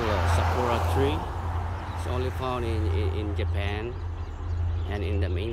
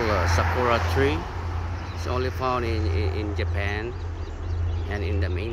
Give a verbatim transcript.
Uh, sakura tree is only found in, in in Japan and in the main